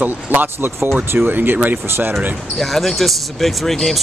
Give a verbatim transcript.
So lots to look forward to and getting ready for Saturday. Yeah, I think this is a big three-game